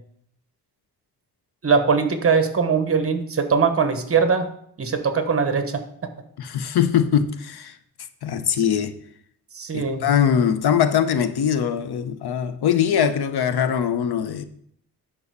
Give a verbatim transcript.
la política es como un violín, se toma con la izquierda y se toca con la derecha. Así es. Sí, Están, están bastante metidos. Eh, ah, hoy día creo que agarraron a uno de,